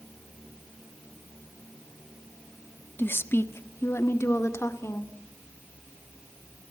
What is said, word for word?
Do speak. You let me do all the talking.